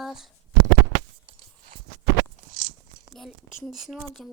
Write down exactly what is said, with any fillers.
Gel ikincisini alacağım.